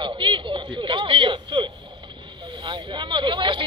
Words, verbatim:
Castigo. Castigo. Castigo.